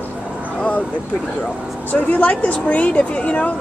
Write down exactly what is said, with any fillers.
Oh, good, pretty girl. So if you like this breed, if you, you know,